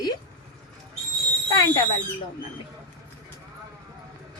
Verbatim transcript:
Pant అవైలబుల్లో ఉందండి.